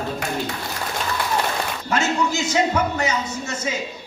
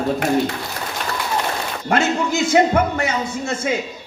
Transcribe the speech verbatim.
ꯊꯝꯃꯤ ꯃꯅꯤꯄꯨꯔꯒꯤ ꯁꯦꯟꯐꯝ ꯃꯌꯥꯝꯁꯤꯡ ꯑꯁꯦ